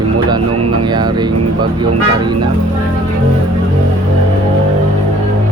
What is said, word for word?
Mula nung nangyaring bagyong Karina,